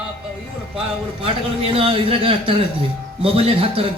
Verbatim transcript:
ಇವರು ಪಾಠಗಳನ್ನು ಏನೋ ಇದ್ರಾಗ ಹಾಕ್ತಾರಂತ್ರಿ, ಮೊಬೈಲ್ನಾಗ ಹಾಕ್ತಾರಂತ್ರಿ.